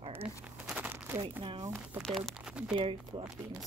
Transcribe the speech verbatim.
are right now, but they're very fluffy and